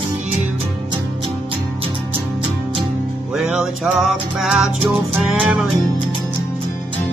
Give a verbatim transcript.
you. Well, they talk about your family